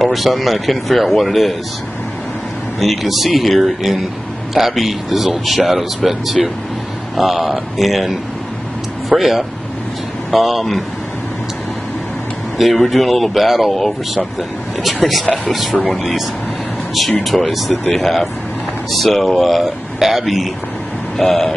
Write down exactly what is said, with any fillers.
over something, and I couldn't figure out what it is. And you can see here in Abby, this is old Shadow's bed too, uh, and Freya, um, they were doing a little battle over something. It turns out it was for one of these chew toys that they have. So uh, Abby uh,